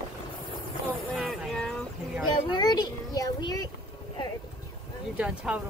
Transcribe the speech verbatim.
Oh, no. Yeah, we already. Yeah, we. Already. You done total.